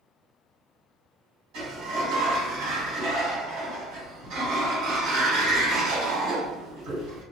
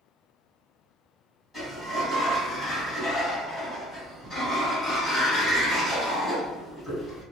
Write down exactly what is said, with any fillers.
(no speech)